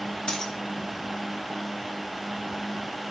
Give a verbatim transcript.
(no speech)